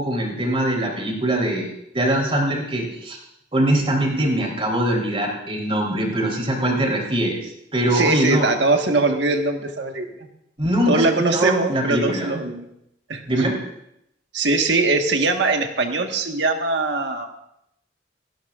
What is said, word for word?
con el tema de la película de, de Adam Sandler, que honestamente me acabo de olvidar el nombre, pero sí sé a cuál te refieres. Pero, sí, oye, sí, no, a todos se nos olvida el nombre de esa película. Nunca todos la conocemos, la pero todos se nos olvida. Dime. Sí, sí, eh, se llama, en español se llama